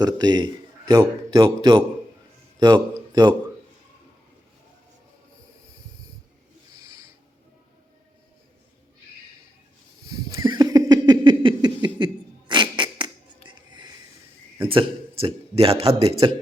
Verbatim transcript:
करते. त्योक त्योक त्योक त्योक त्योक. चल चल दे हात हात दे चल.